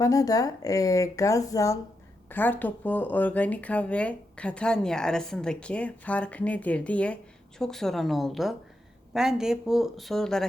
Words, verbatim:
Bana da e, Gazzal, Kartopu, Organika ve Catania arasındaki fark nedir diye çok soran oldu. Ben de bu sorulara